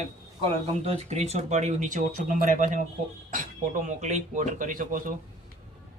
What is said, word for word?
Colour ગમતો screenshot પાડી નીચે વોટ્સઅપ નંબર આપ્યા છે, એમાં ફોટો મોકલી ઓર્ડર કરી શકો છો।